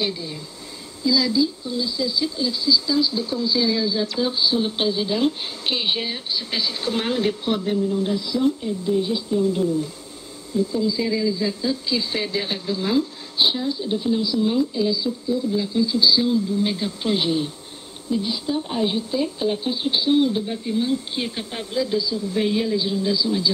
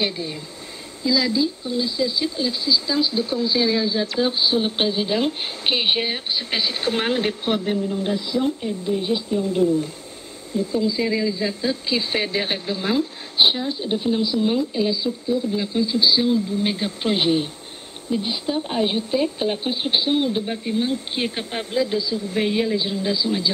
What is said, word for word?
Il a dit qu'on nécessite l'existence de conseils réalisateurs sur le président qui gère spécifiquement des problèmes d'inondation et de gestion de l'eau. Le conseil réalisateur qui fait des règlements, charges de financement et la structure de la construction du méga-projet. Le DISTAF a ajouté que la construction de bâtiments qui est capable de surveiller les inondations